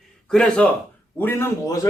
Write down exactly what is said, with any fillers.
그래서 우리는 무엇을